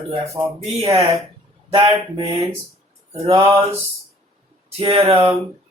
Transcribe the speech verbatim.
to F of B है, that means Rawls theorem